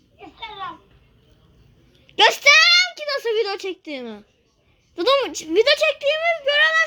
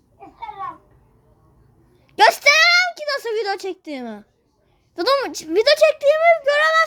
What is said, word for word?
Gösteremem ki nasıl video çektiğimi. Video, video çektiğimi göremezsiniz.